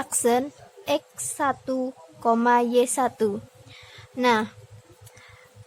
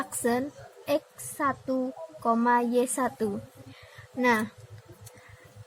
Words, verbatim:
aksen X satu, Y satu. Nah,